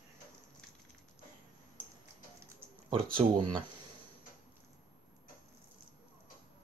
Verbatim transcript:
порционно.